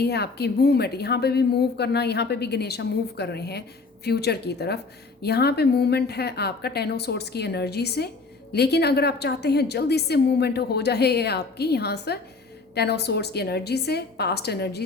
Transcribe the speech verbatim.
ये है आपकी मूवमेंट, यहाँ पे भी मूव करना, यहाँ पे भी गणेशा मूव कर रहे हैं फ्यूचर की तरफ। यहाँ पे मूवमेंट है आपका टेन ऑफ सोर्ड्स की एनर्जी से, लेकिन अगर आप चाहते हैं जल्दी से मूवमेंट हो जाए ये आपकी यहाँ से टेन ऑफ सोर्ड्स की एनर्जी से, पास्ट एनर्जी